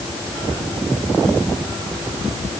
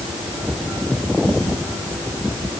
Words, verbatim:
(no speech)